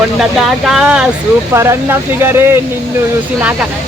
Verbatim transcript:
ఉన్నదాకా super అన్న ఫిగరే నిన్ను చూసినాక